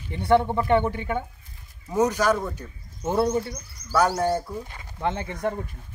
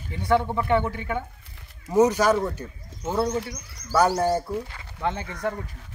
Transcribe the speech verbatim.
ఎన్నిసార్లు కొబ్బరికాయ కొట్టిరు ఇక్కడ? మూడు సార్లు కొట్టిరు. ఎవరెవరు కొట్టిరు? బాలనాయకు. బాలనాయకు ఎన్నిసార్లు కొట్టిరు?